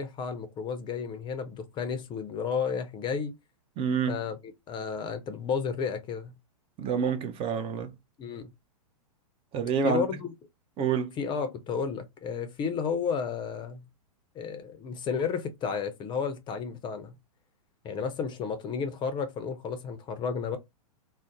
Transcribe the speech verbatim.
رايحة الميكروباص جاي من هنا بدخان اسود رايح جاي. امم. فبيبقى انت بتبوظ الرئة كده. ده ممكن فعلا والله. مم. طب ايه ما في عندك؟ برضه قول. في اه كنت هقول لك آه، في اللي هو آه، نستمر في التع... في اللي هو التعليم بتاعنا. يعني مثلا مش لما نيجي نتخرج فنقول خلاص احنا اتخرجنا بقى.